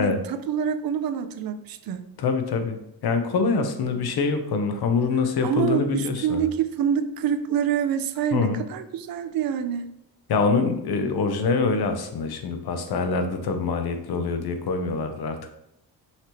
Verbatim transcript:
Evet, tat olarak onu bana hatırlatmıştı. tabii tabii. Yani kolay aslında, bir şey yok onun. Hamurun nasıl yapıldığını Ama biliyorsun. üstündeki fındık kırıkları vesaire ne Hı. kadar güzeldi yani. Ya onun e, orijinali öyle aslında. Şimdi pastanelerde tabii maliyetli oluyor diye koymuyorlardır artık.